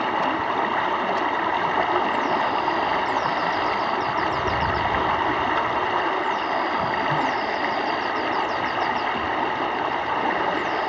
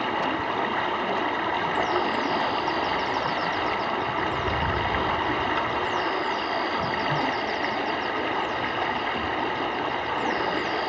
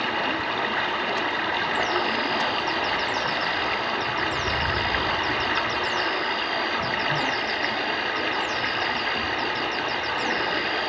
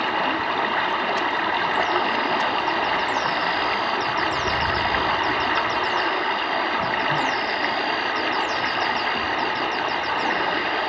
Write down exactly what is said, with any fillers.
(no speech)